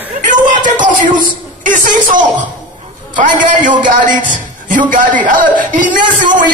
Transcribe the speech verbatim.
You want to confuse? He sings song. Fine girl, you got it. You got it. He needs you.